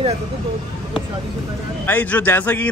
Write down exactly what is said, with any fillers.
रहता था तो शादी से पहले। जो जैसा कि